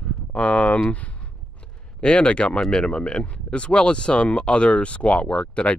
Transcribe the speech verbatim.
Um, and I got my minimum in, as well as some other squat work that I